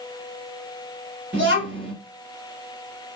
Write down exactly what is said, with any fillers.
Yeah.